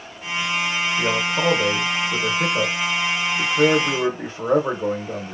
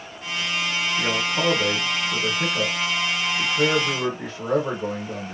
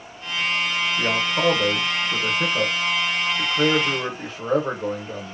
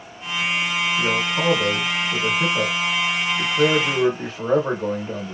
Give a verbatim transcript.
You know, called us with a hiccup, declared we would be forever going down